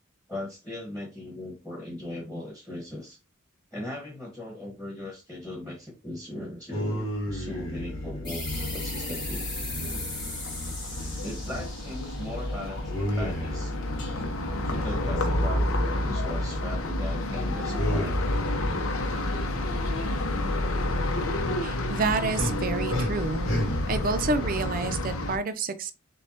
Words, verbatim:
but still making room for enjoyable experiences. And having control over your schedule makes it easier to pursue meaningful goals consistently. If life seems more balanced and life is feel less about resource rather than endless grind. That is very true. I've also realized that part of success